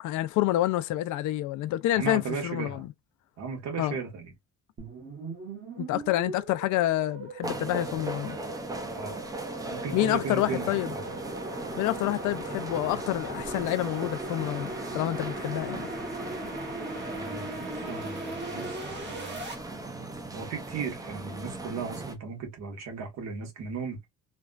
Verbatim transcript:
يعني فورمولا واحد والسباقات العاديه، ولا انت قلت لي انا انا ما فاهم في بتابعش الفورمولا واحد؟ غيرها. انا ما بتابعش اه. غيرها تقريبا. انت اكتر يعني انت اكتر حاجه بتحب تتابعها هي الفورمولا واحد. اه، مفيش مين برضه اكتر كده واحد كده طيب؟ بصراحه. مين اكتر واحد طيب بتحبه، او اكتر احسن لعيبه موجوده في الفورمولا واحد طالما انت بتحبها يعني؟ بص، هو في كتير يعني، الناس كلها اصلا انت ممكن تبقى بتشجع كل الناس كمنهم.